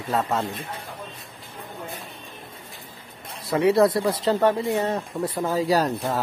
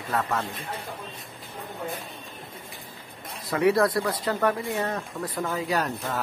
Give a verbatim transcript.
Lapan ini. Salido at Sebastian family ha. Kumusta na kayo dyan? Sa